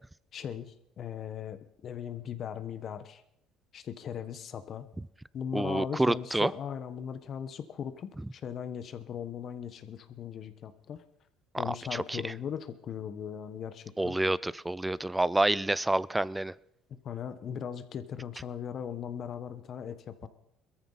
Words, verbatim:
Şey, eee, ne bileyim biber, miber, işte kereviz sapı. Bunları O abi kuruttu. kendisi, aynen bunları kendisi kurutup şeyden geçirdi, rondodan geçirdi. Çok incecik yaptı. Onu Abi çok iyi. serpiyoruz böyle, çok güzel oluyor yani gerçekten. Oluyordur, oluyordur. Vallahi eline sağlık annenin. Hani birazcık getiririm sana bir ara, ondan beraber bir tane et yapalım.